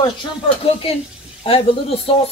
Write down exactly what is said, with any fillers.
Shrimp are cooking. I have a little sauce